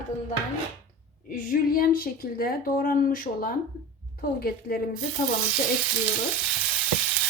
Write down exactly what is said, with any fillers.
Ardından jülyen şekilde doğranmış olan tavuk etlerimizi tavamıza ekliyoruz.